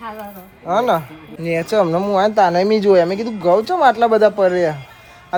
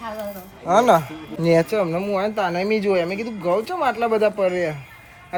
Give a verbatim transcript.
હા ને નેચો અમને હું આ તાને મી જોયા મેં કીધું ઘઉં છો આટલા બધા પડ્યા